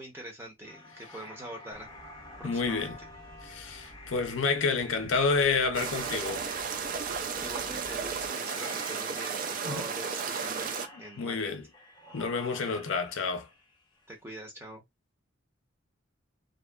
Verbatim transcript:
interesante que podemos abordar. Muy bien. Pues Michael, encantado de hablar contigo. Muy bien. Nos vemos en otra. Chao. Te cuidas, chao.